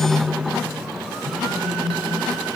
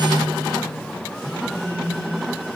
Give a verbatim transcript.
(no speech)